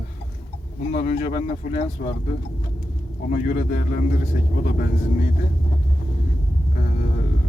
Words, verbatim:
Bundan önce bende Fluence vardı. Ona göre değerlendirirsek o da benzinliydi.